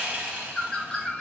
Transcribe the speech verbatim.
(no speech)